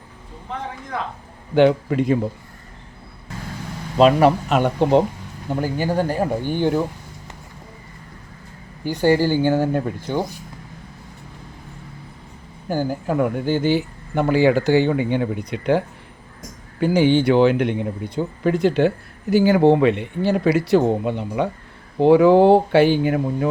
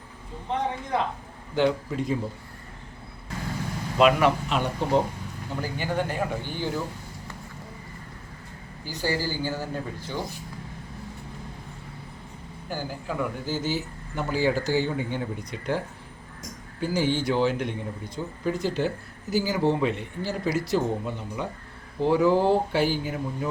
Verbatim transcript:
ഇത് പിടിക്കുമ്പോൾ വണ്ണം അളക്കുമ്പം നമ്മളിങ്ങനെ തന്നെ കണ്ടോ, ഈ ഒരു ഈ സൈഡിൽ ഇങ്ങനെ തന്നെ പിടിച്ചു, ഇങ്ങനെ തന്നെ കണ്ടോ. ഇത് ഇത് നമ്മൾ ഈ ഇടത്ത് കൈ കൊണ്ട് ഇങ്ങനെ പിടിച്ചിട്ട് പിന്നെ ഈ ജോയിൻറ്റിൽ ഇങ്ങനെ പിടിച്ചു പിടിച്ചിട്ട് ഇതിങ്ങനെ പോകുമ്പോൾ ഇല്ലേ, ഇങ്ങനെ പിടിച്ചു പോകുമ്പോൾ നമ്മൾ ഓരോ കൈ ഇങ്ങനെ മുന്നോട്ട്